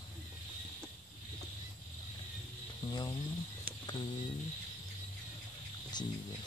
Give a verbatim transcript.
ខ្ញុំគឺជា